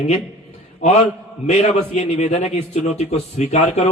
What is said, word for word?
और मेरा बस ये निवेदन है कि इस चुनौती को स्वीकार करो।